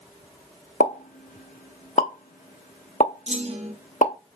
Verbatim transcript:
(no speech)